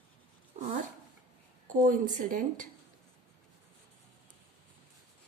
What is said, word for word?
or coincident